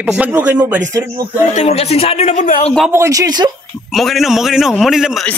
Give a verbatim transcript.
Pagpag mo kay mo ba distribute mo kay. Ito mo kasensado na pud. Ang gwapo kay sis. Mo ganino, mo ganino. Mo nila